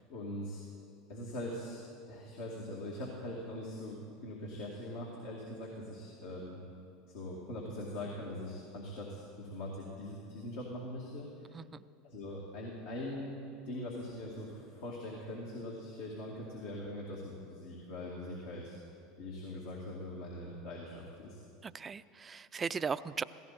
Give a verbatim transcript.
Und es ist halt, ich weiß nicht, also ich habe halt noch nicht so genug Recherche gemacht, ehrlich gesagt, dass ich ähm, so hundert Prozent sagen kann, dass ich anstatt Informatik diesen diesen Job machen möchte. Also ein ein Ding, was ich mir so vorstellen könnte, was ich vielleicht machen könnte, wäre irgendetwas mit Musik, weil Musik halt, wie ich schon gesagt habe, meine Leidenschaft ist. Okay. Fällt dir da auch 'n Job